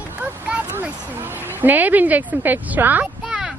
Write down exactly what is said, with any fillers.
Korkut kaçmasın. Neye bineceksin peki şu an? Ata.